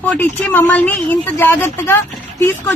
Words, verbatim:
support ఇచ్చి మమ్మల్ని ఇంత జాగ్రత్తగా తీసుకొచ్చి